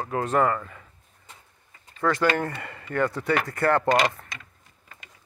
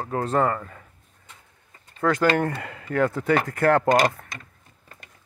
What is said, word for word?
what goes on. First thing, you have to take the cap off.